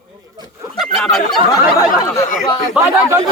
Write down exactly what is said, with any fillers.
না ভাই ভাই ভাই